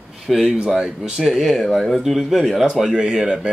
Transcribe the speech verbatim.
He was like, well, shit, yeah, like, let's do this video. That's why you ain't hear that, man.